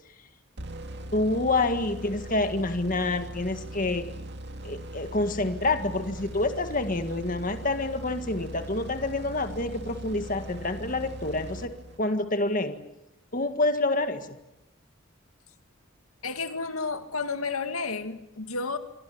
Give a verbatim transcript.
Tú ahí tienes que imaginar, tienes que eh, eh, concentrarte, porque si tú estás leyendo y nada más estás leyendo por encimita, tú no estás entendiendo nada, tienes que profundizar, centrarte en la lectura. Entonces, cuando te lo leen, tú puedes lograr eso. Es que cuando, cuando me lo leen, yo